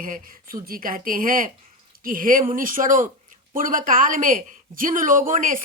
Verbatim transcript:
हैं। सूत जी कहते हैं कि हे मुनीश्वरों, पूर्व काल में जिन लोगों ने